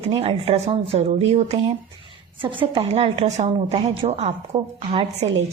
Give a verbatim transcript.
कितने अल्ट्रासाउंड ज़रूरी होते हैं। सबसे पहला अल्ट्रासाउंड होता है जो आपको हार्ट से लेके